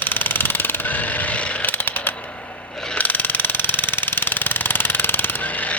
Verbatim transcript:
(no speech)